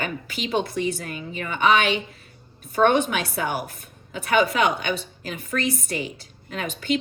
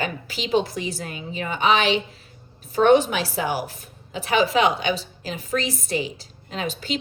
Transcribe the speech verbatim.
I'm people pleasing. You know, I froze myself. That's how it felt. I was in a freeze state and I was people